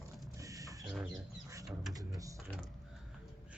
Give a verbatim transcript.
Şöyle kuşlarımızı göstereyim.